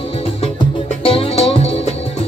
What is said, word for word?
(no speech)